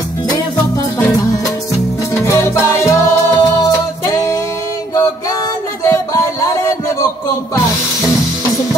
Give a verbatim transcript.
me voy pa' bailar. El bailó, tengo ganas de bailar el nuevo compás.